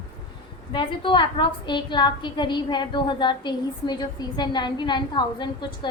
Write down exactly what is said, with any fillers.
वैसे तो अप्रॉक्स एक लाख के करीब है दो हज़ार तेईस में जो फीस है, नाइन्टी नाइन थाउजेंड कुछ